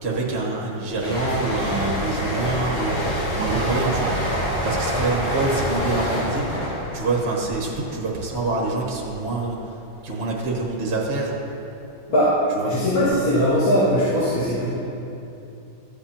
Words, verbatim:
qu'avec un, un Nigérian ou un Musulman ou un Ivoirien, parce que c'est quand même drôle, c'est quand même bien organisé. Tu vois, enfin, c'est surtout que tu vas forcément avoir des gens qui sont moins, qui ont moins l'habitude avec le monde des affaires. Bah, tu vois, je sais pas si c'est vraiment ça, mais je pense que c'est